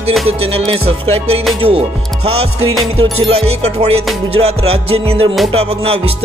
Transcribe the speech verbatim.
तो चैनल ने सब्सक्राइब करी लेजो। खास करीने मित्रों छेल्ला एक अठवाडियाथी गुजरात राज्यनी अंदर मोटा भागना विस्तार